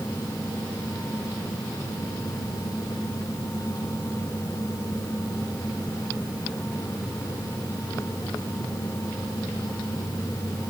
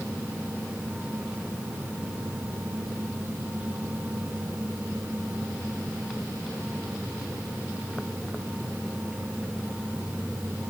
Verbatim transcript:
(no speech)